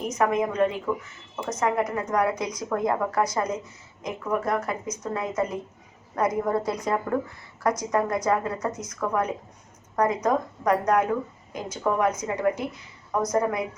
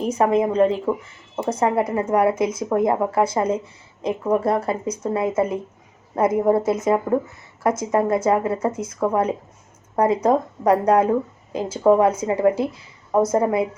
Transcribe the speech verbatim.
ఈ సమయంలో నీకు ఒక సంఘటన ద్వారా తెలిసిపోయే అవకాశాలే ఎక్కువగా కనిపిస్తున్నాయి తల్లి. వారు ఎవరో తెలిసినప్పుడు ఖచ్చితంగా జాగ్రత్త తీసుకోవాలి. వారితో బంధాలు పెంచుకోవాల్సినటువంటి అవసరమైతే